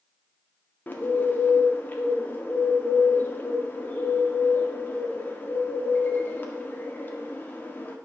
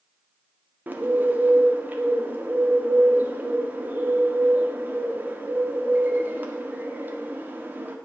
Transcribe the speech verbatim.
(no speech)